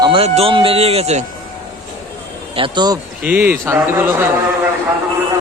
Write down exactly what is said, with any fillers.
আমাদের দম বেরিয়ে গেছে, এত ভিড় শান্তিপুর লোকাল।